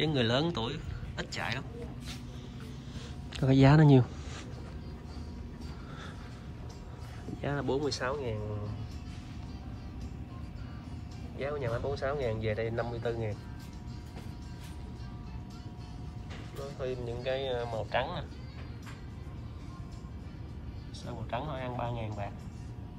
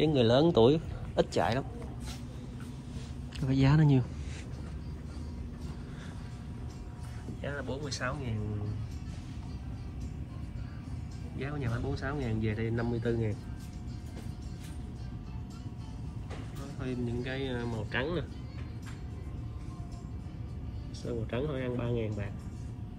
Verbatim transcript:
Cái người lớn tuổi ít chạy lắm. Cái giá nó nhiêu? Giá là bốn mươi sáu ngàn. Giá của nhà là bốn mươi sáu ngàn, về đây năm mươi tư ngàn. Nó thêm những cái màu trắng nè. Sơ màu trắng thôi, ăn ba ngàn bạc.